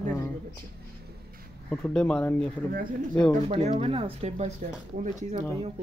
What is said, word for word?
ਉਹ ਠੁੱਡੇ ਮਾਰਨਗੇ ਫਿਰ ਵੈਸੇ ਨਾ ਸਟੈਪ ਬਣੇ ਹੋਵੇ ਨਾ ਸਟੈਪ ਬਾਈ ਸਟੈਪ ਉਹਦੇ ਚੀਜ਼ਾਂ ਪਈਆਂ